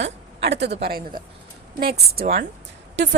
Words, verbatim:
അടുത്തത് പറയുന്നത്. Next one, to